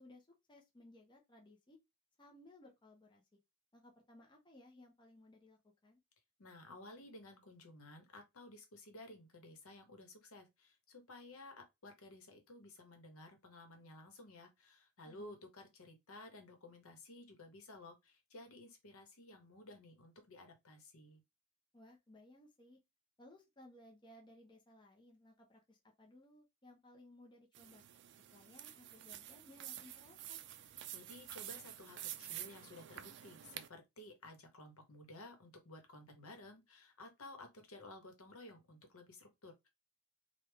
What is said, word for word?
sudah sukses menjaga tradisi sambil berkolaborasi. Langkah pertama apa ya yang paling mudah dilakukan? Nah, awali dengan kunjungan atau diskusi daring ke desa yang udah sukses, supaya warga desa itu bisa mendengar pengalamannya langsung ya. Lalu Baik. tukar cerita dan dokumentasi juga bisa loh, jadi inspirasi yang mudah nih untuk diadaptasi. Wah, kebayang sih. Lalu setelah belajar dari desa lain, langkah praktis apa dulu yang paling mudah dicoba supaya hasil belajarnya langsung terasa? Jadi coba satu hal kecil yang sudah terbukti, seperti ajak kelompok muda untuk buat konten bareng, atau atur jadwal gotong royong untuk lebih struktur.